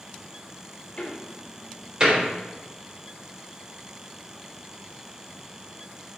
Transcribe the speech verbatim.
(no speech)